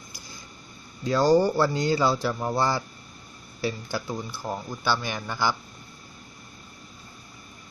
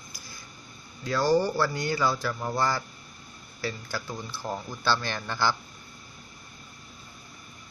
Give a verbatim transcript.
เดี๋ยววันนี้เราจะมาวาดเป็นการ์ตูนของอุลตร้าแมนนะครับ